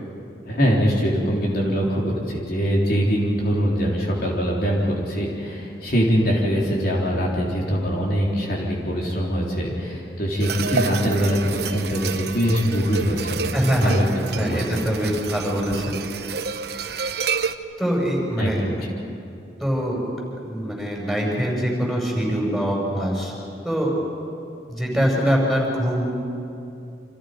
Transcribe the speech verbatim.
হ্যাঁ, নিশ্চয়ই এরকম কিন্তু আমি লক্ষ্য করেছি যে, যেইদিন ধরুন যে আমি সকালবেলা ব্যায়াম করেছি, সেইদিন দেখা গেছে যে আমার রাতে যেহেতু আমার অনেক শারীরিক পরিশ্রম হয়েছে, তো সেই ক্ষেত্রে রাতের বেলা কিন্তু ঘুমটা কিন্তু বেশ গভীর হয়েছে। ভালো একটা ঘুম হ্যাঁ, এটা হয়েছে। তো বেশ ভালো বলেছেন। তো এই মানে একদমই ঠিক। তো মানে লাইফের যেকোনো শিডিউল বা অভ্যাস তো যেটা আসলে আপনার ঘুম